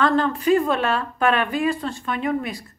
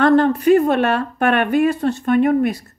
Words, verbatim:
αναμφίβολα παραβίαση των συμφωνιών Μίνσκ.